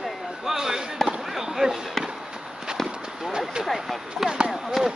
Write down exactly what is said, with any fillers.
喂喂，这个不是有关系。这个见没有？